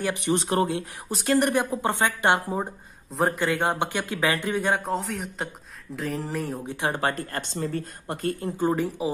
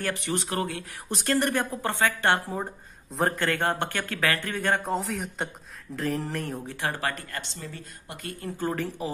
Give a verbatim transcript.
आप यूज करोगे उसके अंदर भी आपको परफेक्ट डार्क मोड वर्क करेगा। बाकी आपकी बैटरी वगैरह काफी हद तक ड्रेन नहीं होगी थर्ड पार्टी एप्स में भी, बाकी इंक्लूडिंग